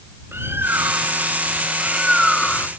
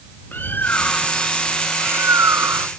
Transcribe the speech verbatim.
(no speech)